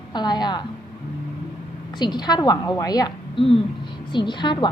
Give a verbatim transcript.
อะไรอ่ะสิ่งที่คาดหวังเอาไว้อ่ะอืมสิ่งที่คาดหวัง